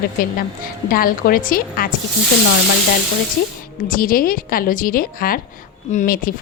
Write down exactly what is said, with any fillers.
করে ফেললাম। ডাল করেছি আজকে, কিন্তু নর্মাল ডাল করেছি, জিরে, কালো জিরে আর মেথি